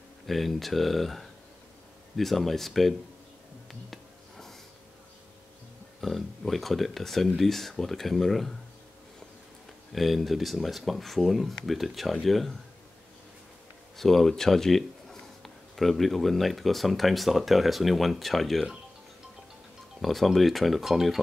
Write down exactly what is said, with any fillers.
And uh, these are my spare, uh, what you call that, the SanDisk for the camera. And uh, this is my smartphone with the charger. So I will charge it probably overnight, because sometimes the hotel has only one charger. Now somebody is trying to call me from